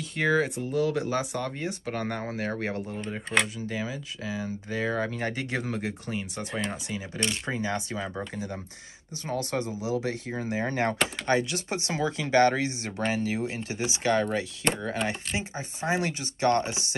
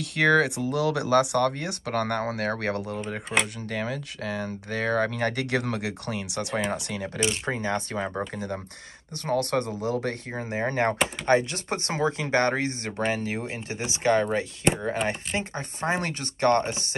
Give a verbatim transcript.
Here it's a little bit less obvious, but on that one there we have a little bit of corrosion damage, and there, I mean, I did give them a good clean, so that's why you're not seeing it, but it was pretty nasty when I broke into them. This one also has a little bit here and there. Now, I just put some working batteries, these are brand new, into this guy right here, and I think I finally just got a